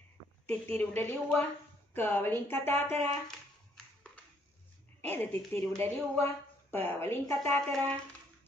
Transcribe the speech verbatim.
Titir udah di uwa, kawaling katakara. Eda titir udah di uwa, kawaling katakara.